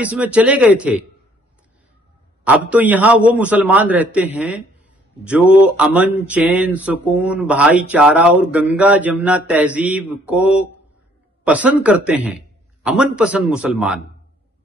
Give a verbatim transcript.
इसमें चले गए थे। अब तो यहां वो मुसलमान रहते हैं जो अमन, चैन, सुकून, भाईचारा और गंगा जमुना तहजीब को पसंद करते हैं, अमन पसंद मुसलमान।